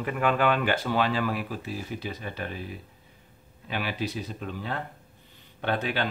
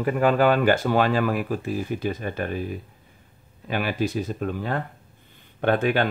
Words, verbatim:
Mungkin kawan-kawan nggak semuanya mengikuti video saya dari yang edisi sebelumnya. Perhatikan